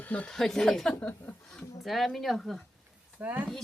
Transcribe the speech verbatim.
Not öyle. Zamin yok.